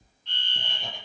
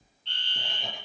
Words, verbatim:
(no speech)